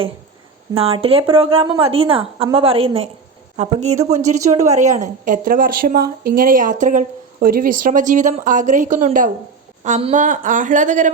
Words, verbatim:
നാട്ടിലെ പ്രോഗ്രാം മതിയെന്നാ അമ്മ പറയുന്നേ. അപ്പം ഗീതു പുഞ്ചിരിച്ചുകൊണ്ട് പറയാണ്, എത്ര വർഷമാ ഇങ്ങനെ യാത്രകൾ, ഒരു വിശ്രമ ജീവിതം ആഗ്രഹിക്കുന്നുണ്ടാവും. അമ്മ ആഹ്ലാദകരമായി